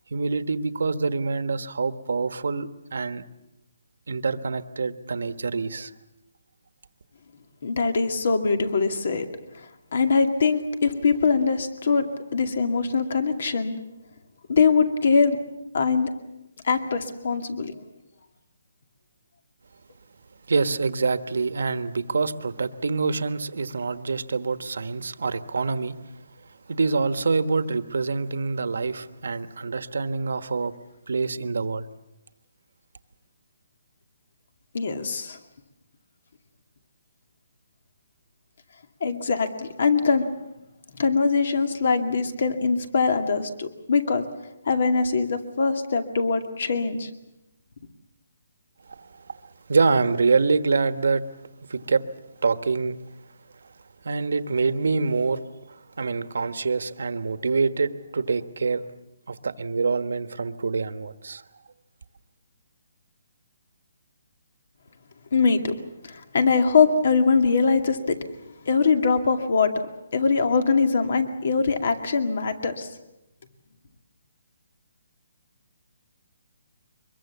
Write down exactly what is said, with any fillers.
Humility because they remind us how powerful and interconnected the nature is. That is so beautifully said. And I think if people understood this emotional connection, they would care and act responsibly. Yes, exactly. And because protecting oceans is not just about science or economy, it is also about representing the life and understanding of our place in the world. Yes, exactly. And con- conversations like this can inspire others too, because awareness is the first step toward change. Yeah, I'm really glad that we kept talking and it made me more, I mean, conscious and motivated to take care of the environment from today onwards. Me too. And I hope everyone realizes that every drop of water, every organism, and every action matters.